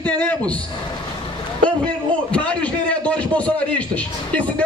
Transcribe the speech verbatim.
teremos um, um, vários vereadores bolsonaristas. E se